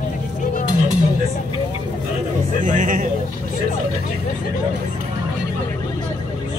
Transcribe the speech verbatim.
です。あなたの生体反応をセンサーでチェックしてみたんです。